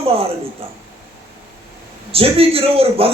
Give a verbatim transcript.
ஆரம்பித்தான். ஜெபிக்கிற ஒரு